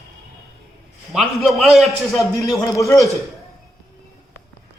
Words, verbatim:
মানুষগুলো মারা যাচ্ছে স্যার, দিল্লি ওখানে বসে রয়েছে।